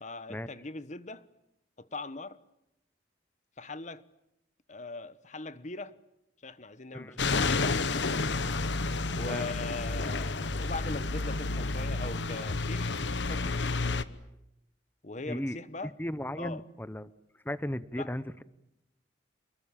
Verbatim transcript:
فانت تمام. تجيب الزيت ده، تحطها على النار في حله آه، في حله كبيره عشان احنا عايزين نعمل مم. بشاميل كبيره. و... وبعد ما الزبده تسخن شويه او تسيح تحط الدقيق. وهي دقيق بتسيح في بقى دقيق معين اه ولا؟ سمعت ان الدقيق ده لا هنزل